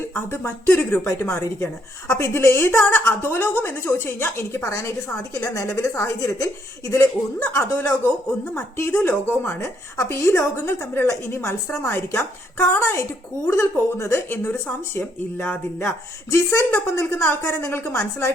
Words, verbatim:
അത് മറ്റൊരു ഗ്രൂപ്പായിട്ട് മാറിയിരിക്കുകയാണ്. അപ്പൊ ഇതിൽ ഏതാണ് അധോലോകം എന്ന് ചോദിച്ചു കഴിഞ്ഞാൽ എനിക്ക് പറയാനായിട്ട് സാധിക്കില്ല. നിലവിലെ സാഹചര്യത്തിൽ ഇതിലെ ഒന്ന് അധോലോകവും ഒന്ന് മറ്റേതോ ലോകവുമാണ്. അപ്പൊ ഈ ലോകങ്ങൾ തമ്മിലുള്ള ഇനി മത്സരമായിരിക്കാം കാണാനായിട്ട് കൂടുതൽ പോകുന്നത് എന്നൊരു സംശയം ഇല്ലാതില്ല. ജിസേലിന്റെ ഒപ്പം നിൽക്കുന്ന ആൾക്കാരെ നിങ്ങൾക്ക് മനസ്സിലായി